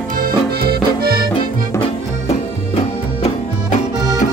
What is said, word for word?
(no speech)